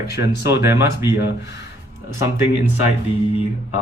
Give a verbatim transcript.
action. So there must be a something inside the uh,